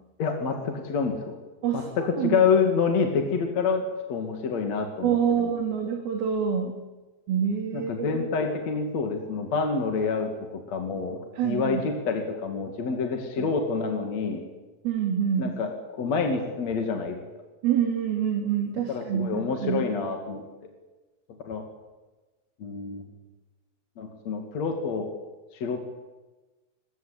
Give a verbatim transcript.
いや、全く違うんですよ。あ、そ全く違うなんですうのにできるから、ちょっと面白いなと思ってるんああ、ですよ。なるほど。なんか全ええ。体的にそうです。その盤のレイアウトとかも、庭いはい。じったりとかも、自分全然素人なのに、うんうん。なんかこう前に進めるじゃないですか。うんうんうんうん、だからすごい確かに確面白いかに。なと思って。だから、うーん、なんかそのプロと素